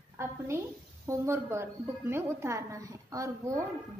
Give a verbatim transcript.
अपनी homework book में उतारना है और वो